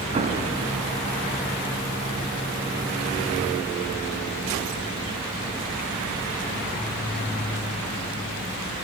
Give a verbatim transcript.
(no speech)